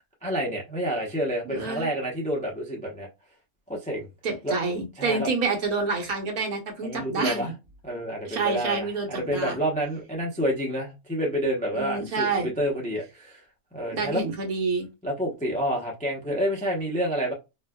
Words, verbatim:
อะไรเนี่ยไม่อยากจะเชื่อเลยเป็นครั้งแรกนะที่โดนแบบรู้สึกแบบเนี้ยโคตรเซ็งเจ็บใจแต่จริงๆมันอาจจะโดนหลายครั้งก็ได้นะแต่เพิ่งจับได้เอออาจจะเป็นใช่ใช่ไม่โดนจับได้เป็นแบบรอบนั้นไอ้นั่นสวยจริงนะที่เป็นไปเดินแบบว่าทวิตเตอร์พอดีอ่ะเออแต่เห็นพอดีแล้วปกติอ้อครับแกล้งเพื่อนเอ้ยไม่ใช่มีเรื่องอะไรบ้าง